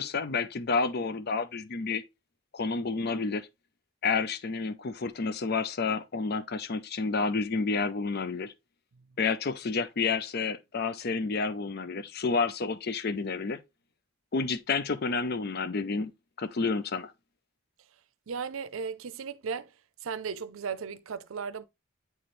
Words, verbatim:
belki daha doğru, daha düzgün bir konum bulunabilir. Eğer işte ne bileyim kum fırtınası varsa ondan kaçmak için daha düzgün bir yer bulunabilir. Veya çok sıcak bir yerse daha serin bir yer bulunabilir. Su varsa o keşfedilebilir. Bu cidden çok önemli bunlar dediğin. Katılıyorum sana. Yani e, kesinlikle sen de çok güzel tabii ki katkılarda